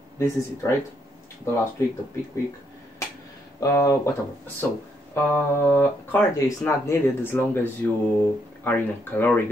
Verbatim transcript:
this is it, right? The last week, the peak week, uh, whatever. So uh, cardio is not needed as long as you are in a caloric